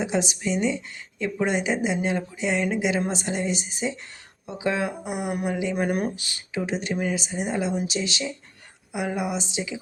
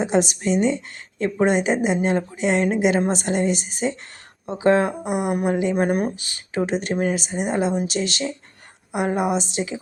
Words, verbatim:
కలిసిపోయింది. ఇప్పుడు అయితే ధనియాల పొడి అండ్ గరం మసాలా వేసేసి ఒక మళ్ళీ మనము టూ టు త్రీ మినిట్స్ అనేది అలా ఉంచేసి లాస్ట్కి